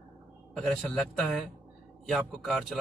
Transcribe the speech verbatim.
अगर ऐसा लगता है या आपको कार चला